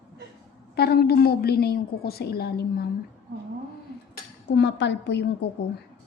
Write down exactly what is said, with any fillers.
Parang dumoble na yung kuko sa ilalim, ma'am. Oh. Kumapal po yung kuko.